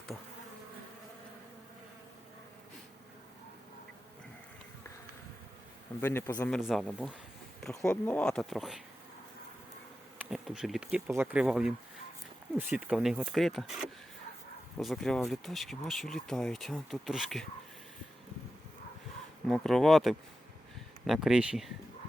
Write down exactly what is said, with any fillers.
Аби не позамерзали, бо прохладновато трохи. Я тут вже літки позакривав їм. Ну, сітка в них відкрита. Позакривав літочки, бачу, літають. А тут трошки мокровато на криші.